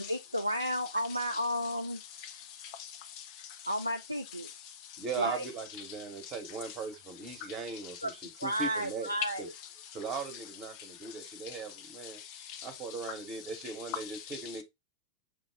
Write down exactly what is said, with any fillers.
mix around on my um on my ticket. Yeah, like, I'll be like this then and take one person from each game or some shit. Two right, people max. Because right. all the niggas not gonna do that shit. They have, man, I fought around and did that shit one day, just kicking niggas.